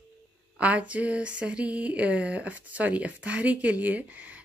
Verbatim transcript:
आज सहरी सॉरी इफ्तारी के लिए